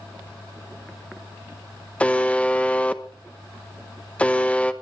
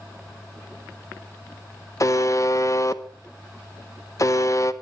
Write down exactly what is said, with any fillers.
(no speech)